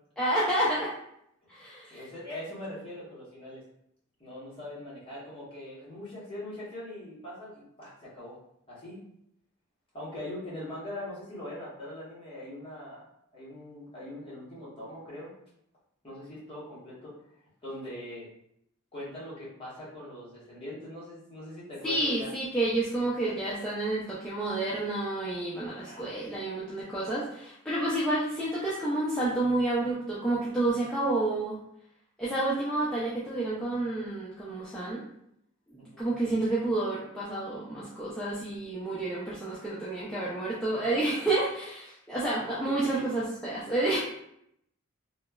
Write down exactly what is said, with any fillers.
Ese- a eso me refiero con los finales. No, no saben manejar, como que es mucha acción, mucha acción y pasan y ¡pa! Se acabó. Así. Aunque hay un, en el manga, no sé si lo vayan a adaptar al anime, hay una, hay un, hay un, el último tomo, creo, no sé si es todo completo, donde cuentan lo que pasa con los descendientes, no sé, no sé si te acuerdas Sí, ya. sí, que ellos como que ya están en el toque moderno y van a la escuela y un montón de cosas. Pero pues igual siento que es como un salto muy abrupto, como que todo se acabó. Esa última batalla que tuvieron con, con Muzan, Ujú. como que siento que pudo haber pasado más cosas y murieron personas que no tenían que haber muerto. O sea, muchas cosas feas.